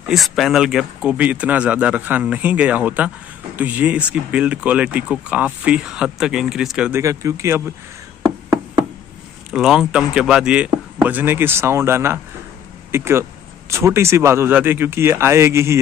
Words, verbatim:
इस panel gap को भी इतना ज़्यादा रखा नहीं गया होता तो ये इसकी बिल्ड क्वालिटी को काफ़ी हद तक इंक्रीज कर देगा, क्योंकि अब लॉन्ग टर्म के बाद ये बजने की साउंड आना एक छोटी सी बात हो जाती है, क्योंकि ये आएगी ही।